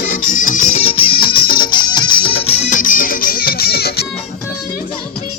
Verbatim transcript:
(no speech)